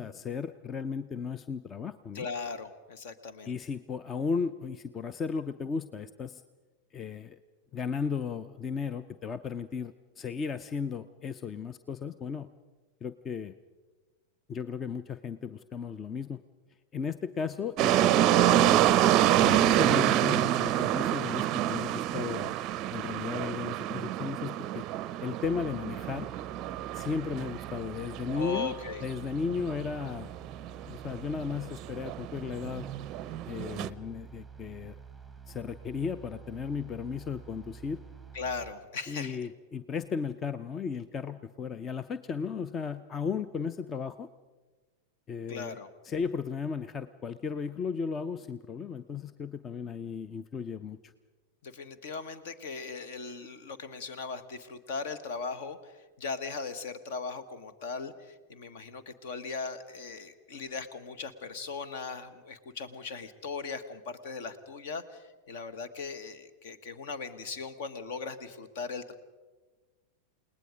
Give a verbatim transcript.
hacer realmente no es un trabajo, ¿no? Claro, Y exactamente. si po aún y si por hacer lo que te gusta estás, eh, ganando dinero que te va a permitir seguir haciendo eso y más cosas, bueno, creo que yo creo que mucha gente buscamos lo mismo. En este caso, eh, muchas veces hablamos de negocios, yo estaba muy dispuesto a en realidad algunas otras opciones, es porque el tema de manejar siempre me ha gustado. Desde niño Okey. desde niño era o sea, yo nada más esperé a cumplir la edad, eh, ne de que se requería para tener mi permiso de conducir Claro. y y préstenme el carro, ¿no? Y el carro que fuera. Y a la fecha, ¿no? O sea, aún con este trabajo, eh, Claro. si hay oportunidad de manejar cualquier vehículo, yo lo hago sin problema. Entonces, creo que también ahí influye mucho. Definitivamente que el lo que mencionabas, disfrutar el trabajo ya deja de ser trabajo como tal, y me imagino que tú al día, eh, lidias con muchas personas, escuchas muchas historias, compartes de las tuyas, y la verdad que que que es una bendición cuando logras disfrutar el